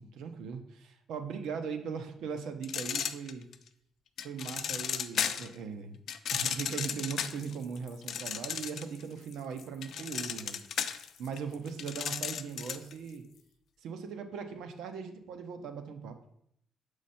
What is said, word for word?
Tranquilo. Ó, obrigado aí pela, pela essa dica aí, foi, foi massa aí, é, é, ver que a gente tem um monte de coisa em comum em relação ao trabalho, e essa dica no final aí pra mim foi ouro, velho. Mas eu vou precisar dar uma saidinha agora, se, se você estiver por aqui mais tarde, a gente pode voltar a bater um papo.